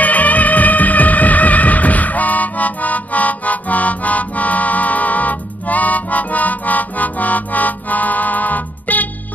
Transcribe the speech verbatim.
(no speech)